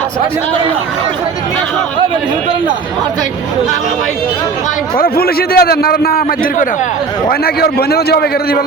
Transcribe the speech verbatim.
পুলিশে দিয়ে দেন না মাঝির করে হয় নাকি ওর বোনেরও জবাই করে দিবেন।